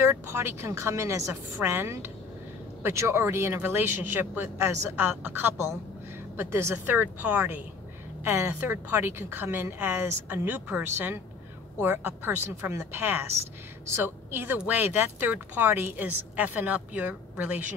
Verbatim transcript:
third party can come in as a friend, but you're already in a relationship with as a, a couple, but there's a third party, and a third party can come in as a new person or a person from the past. So either way, that third party is effing up your relationship.